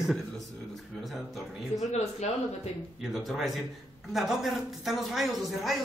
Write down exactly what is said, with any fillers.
los, los primeros eran tornillos. Sí, porque los clavos los meten. Y el doctor va a decir, ¿dónde están los rayos? Los de rayos.